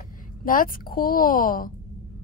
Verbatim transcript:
That's cool.